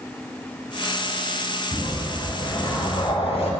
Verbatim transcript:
(no speech)